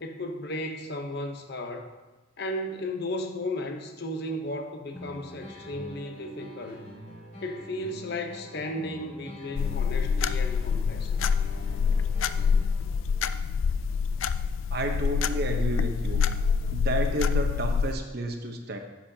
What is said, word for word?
It could break someone's heart. And in those moments, choosing what to becomes extremely difficult. It feels like standing between honesty and compassion. I totally agree with you. That is the toughest place to stand.